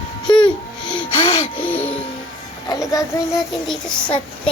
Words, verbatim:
Hmm. Ano gagawin natin dito sa